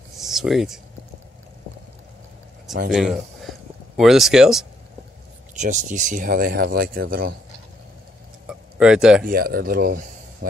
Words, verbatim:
Sweet. Mind you, where are the scales? Just, you see how they have like their little... Right there. Yeah, their little...